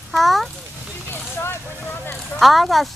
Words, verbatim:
Huh? I got